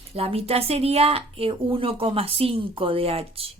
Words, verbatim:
La mitad sería eh, uno coma cinco de H.